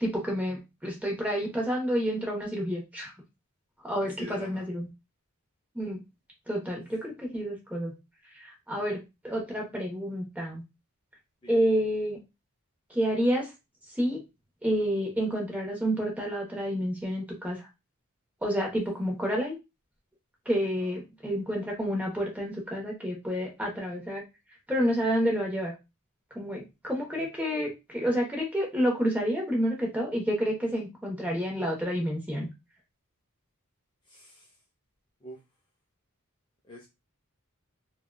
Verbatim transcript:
tipo que me estoy por ahí pasando y entro a una cirugía, a ver qué Sí, pasa en una drama. cirugía. Mm, Total, yo creo que sí esas cosas. A ver, otra pregunta. Dime. Eh, ¿Qué harías si eh, encontraras un portal a otra dimensión en tu casa? O sea, tipo como Coraline, que encuentra como una puerta en su casa que puede atravesar, pero no sabe dónde lo va a llevar. Como, ¿cómo cree que, que- o sea, cree que lo cruzaría primero que todo y qué cree que se encontraría en la otra dimensión? Uf, es